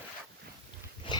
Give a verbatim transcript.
(no speech)